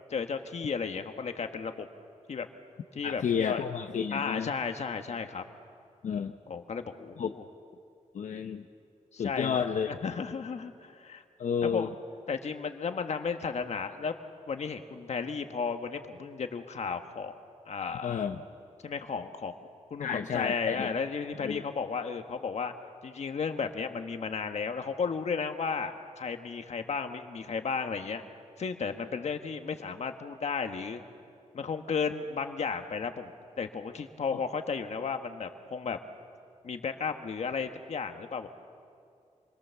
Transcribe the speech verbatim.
เจอเจ้าที่อะไรอย่างเงี้ยเขาก็เลยกลายเป็นระบบที่แบบที่แบบมาเฟียย่อยพวกมาเฟียอ่าใช่ใช่ใช่ครับเออโอ้ก็เลยบอกโอ้โหมันสุดใช่มัน ยอดเลยเอแล้วผมอแต่จริงมันแล้วมันทำให้ศาสนาแล้ววันนี้เห็นคุณแพรรี่พอวันนี้ผมเพิ่งจะดูข่าวของอ่าเออใช่ไหมของของคุณหนุ่ใช่ใช่มกำไสใช่อ่าแล้วที่ที่แพรรี่เขาบอกว่าเออเขาบอกว่าจริงๆเรื่องแบบเนี้ยมันมีมานานแล้วแล้วเขาก็รู้ด้วยนะว่าใครมีใครบ้างมีมีใครบ้างอะไรเงี้ยซึ่งแต่มันเป็นเรื่องที่ไม่สามารถพูดได้หรือมันคงเกินบางอย่างไปแล้วผมแต่ผมก็คิดพอพอเข้าใจอยู่นะว่ามันแบบคงแบบมีแบ็กอัพหรืออะไรสักอย่างหรือเปล่า